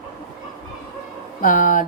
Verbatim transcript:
uh,